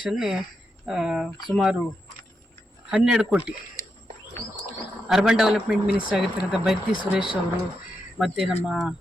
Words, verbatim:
ಸುಮಾರು ಹನ್ನೆರಡು ಕೋಟಿ ಅರ್ಬನ್ ಡೆವಲಪ್ಮೆಂಟ್ ಮಿನಿಸ್ಟರ್ ಆಗಿರ್ತಕ್ಕಂಥ ಬೈರತಿ ಸುರೇಶ್ ಅವರು ಮತ್ತು ನಮ್ಮ